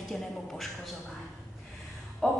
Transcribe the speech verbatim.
poškozování.